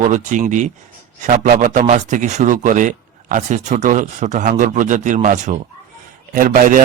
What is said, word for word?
বড় চিংড়ি, শাপলা পাতা মাছ থেকে শুরু করে আছে ছোট ছোট হাঙ্গর প্রজাতির মাছও। এর বাইরে